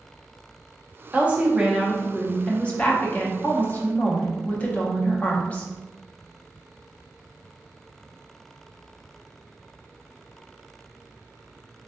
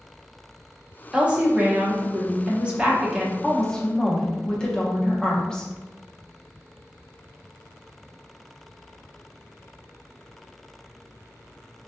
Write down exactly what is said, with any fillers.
Elsie ran out of the room, and was back again almost in a moment with the doll in her arms.